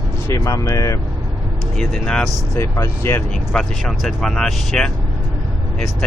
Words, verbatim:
Dzisiaj mamy jedenastego października dwa tysiące dwunastego. Jest